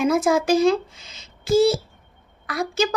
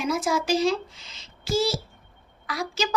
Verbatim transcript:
कहना चाहते हैं कि आपके